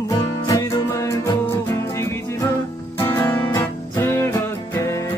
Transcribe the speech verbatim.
묻지도 말고 움직이지 마.